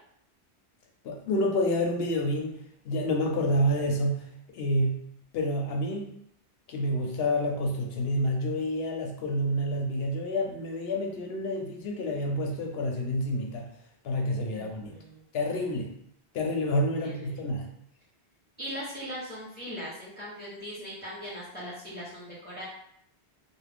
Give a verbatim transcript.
Uno podía ver un video bien, ya no me acordaba de eso, eh, pero a mí, que me gusta la construcción y demás, yo veía las columnas, las vigas, yo veía, me veía metido en un edificio que le habían puesto decoración encimita para que se viera bonito. Terrible, terrible, mejor no hubieran puesto nada. Y las filas son filas, en cambio en Disney también hasta las filas son decoradas.